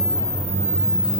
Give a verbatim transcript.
(no speech)